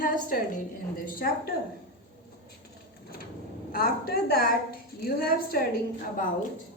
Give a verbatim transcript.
have studied in this chapter. After that, you have studied about